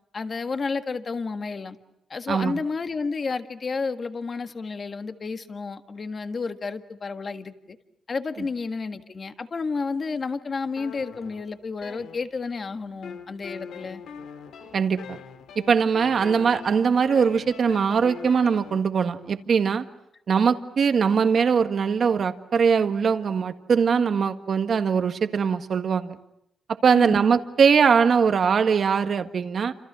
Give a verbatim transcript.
அந்த ஒரு நல்ல கருத்தாவும் அமையலாம். அ ஸோ ஆமா. அந்த மாதிரி வந்து யார்கிட்டயாவது குழப்பமான சூழ்நிலையில வந்து பேசணும் அப்படின்னு வந்து ஒரு கருத்து பரவலா இருக்கு. அத பத்தி நீங்க என்ன நினைக்கிறீங்க? அப்ப நம்ம வந்து நமக்கு நாமேன்ட்டு இருக்க முடியாதுல்ல. போய் ஒரு தடவ கேட்டு தானே ஆகணும் அந்த இடத்துல. கண்டிப்பா. இப்ப நம்ம அந்த மா அந்த மாரி ஒரு விஷயத்த நம்ம ஆரோக்கியமா நம்ம கொண்டு போலாம். எப்படின்னா, நமக்கு நம்ம மேல ஒரு நல்ல ஒரு அக்கறையா உள்ளவங்க மட்டும் தான் நமக்கு வந்து அந்த ஒரு விஷயத்த நம்ம சொல்லுவாங்க. அப்ப அந்த ம். நமக்கே ஆன ஒரு ஆளு யாரு அப்படின்னா